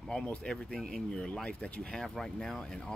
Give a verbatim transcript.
almost everything in your life that you have right now, and